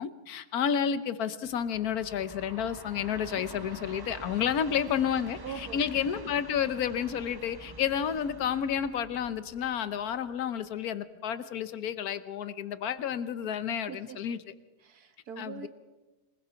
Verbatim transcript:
ஆள் ஆளுக்கு first song என்னோட சாய்ஸ், ரெண்டாவது சாங் என்னோட சாய்ஸ் அப்படின்னு சொல்லிட்டு அவங்களா தான் ப்ளே பண்ணுவாங்க. ஓஹோ! எங்களுக்கு என்ன பாட்டு வருது அப்படின்னு சொல்லிட்டு, ஏதாவது வந்து காமெடியான பாட்டுலாம் வந்துச்சுன்னா, அந்த வாரம் ஃபுல்லா அவங்கள சொல்லி அந்த பாட்டு சொல்லி சொல்லியே கலாய்ப்போம். "உனக்கு இந்த பாட்டு வந்தது தானே" அப்படின்னு சொல்லிட்டு. அப்படி ரொம்பவே